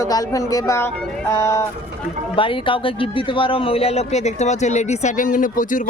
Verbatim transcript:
গার্লফ্রেন্ডকে বা বাড়ির কাউকে গিফট দিতে পারো। মহিলা লোককে দেখতে পাচ্ছ লেডিস আইটেম কিন্তু প্রচুর